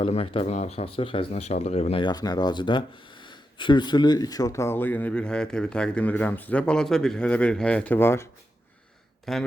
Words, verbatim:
Ali məktəbin arxası Xəzinə Şadlıq evinə yaxın ərazidə kürsülü iki otaqlı yeni bir həyət evi təqdim edirəm sizə. Balaca bir, hələ bir həyəti var.